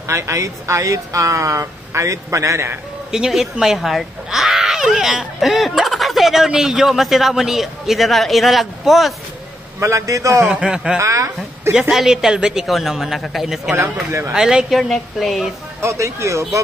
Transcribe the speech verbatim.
I, I eat, I eat, uh, I eat banana. Can you eat my heart? Ay! Nakakasaya daw ni Jo. Masira mo ni iralagpos. Malandito. Ah? Just a little bit. Ikaw naman. Nakakainis ka. Walang problema. I like your necklace. Oh, thank you.